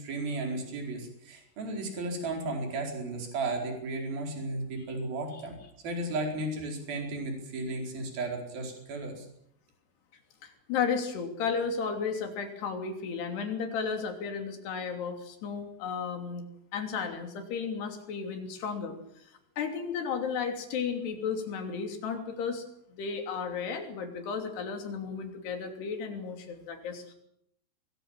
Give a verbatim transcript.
dreamy and mysterious. Even though these colors come from the gases in the sky, they create emotions in people who watch them. So it is like nature is painting with feelings instead of just colors. That is true. Colors always affect how we feel, and when the colors appear in the sky above snow um, and silence, the feeling must be even stronger. I think the northern lights stay in people's memories not because they are rare, but because the colors and the moment together create an emotion that is